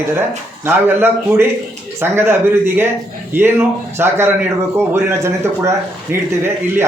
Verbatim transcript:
ಇದ್ದಾರೆ. ನಾವೆಲ್ಲ ಕೂಡಿ ಸಂಘದ ಅಭಿವೃದ್ಧಿಗೆ ಏನು ಸಹಕಾರ ನೀಡಬೇಕು ಊರಿನ ಜನತೆ ಕೂಡ ನೀಡ್ತೀವಿ. ಇಲ್ಲಿ